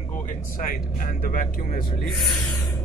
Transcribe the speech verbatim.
Go inside and the vacuum is released.